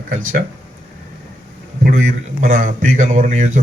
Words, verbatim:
కలిసా. ఇప్పుడు మన పి గన్నవరం నియోజకవర్గం